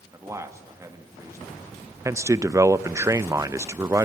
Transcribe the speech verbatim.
At last, I had an infusion. Penn State Develop and Train Mind is to provide